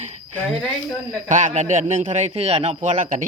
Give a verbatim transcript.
เคยได้เงินแล้วภาคละเดือนนึงเท่าไรเทื่อเนาะพวกเราก็ดี